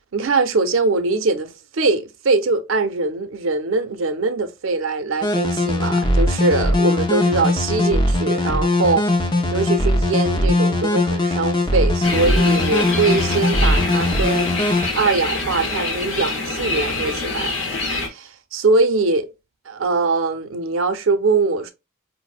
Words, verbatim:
你看，首先我理解的肺，肺就按人人们人们的肺来来分析嘛，就是我们都知道吸进去，然后尤其是烟这种都会很伤肺，所以我会先把它跟二氧化碳跟氧气联合起来。所以，呃，你要是问我